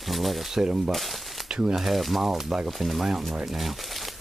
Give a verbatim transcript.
Well, like I said, I'm about two and a half miles back up in the mountain right now.